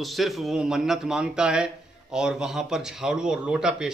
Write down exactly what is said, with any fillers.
तो सिर्फ वो मन्नत मांगता है और वहाँ पर झाड़ू और लोटा पेश